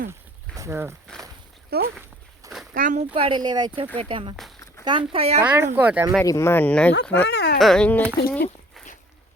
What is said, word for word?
તો કામ ઉપાડે લેવાય ચપેટામાં કામ થાય આપણું. તમારી માં નાખ